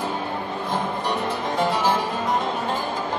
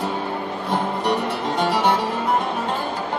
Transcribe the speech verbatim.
(no speech)